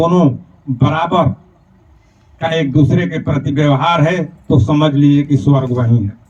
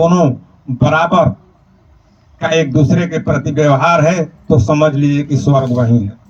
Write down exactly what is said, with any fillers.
दोनों बराबर का एक दूसरे के प्रति व्यवहार है तो समझ लीजिए कि स्वर्ग वही है।